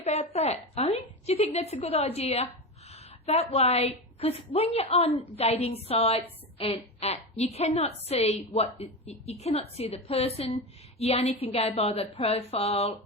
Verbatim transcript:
about that, eh? Do you think that's a good idea? That way, because when you're on dating sites and at, you cannot see what, you cannot see the person, you only can go by the profile